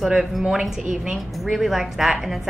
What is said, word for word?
sort of morning to evening. Really liked that. And then